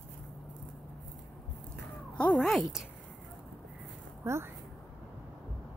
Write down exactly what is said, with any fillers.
All right. Well,